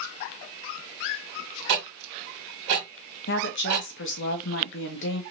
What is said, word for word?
Now that Jasper's love might be in danger,